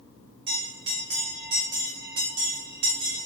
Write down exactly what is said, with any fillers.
(no speech)